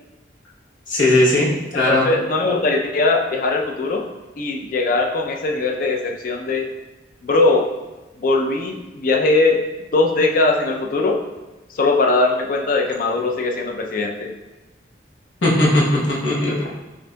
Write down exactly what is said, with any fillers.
Sí, sí, sí, claro. Entonces, no me gustaría viajar al futuro y llegar con ese nivel de decepción de, bro, volví, viajé dos décadas en el futuro solo para darme cuenta de que Maduro sigue siendo presidente.